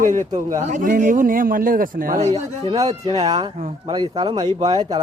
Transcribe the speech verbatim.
నేను ఇవ్వు నేను మనలేదు కదా మళ్ళీ చిన్న చిన్న మళ్ళీ ఈ స్థలం అయిపోయా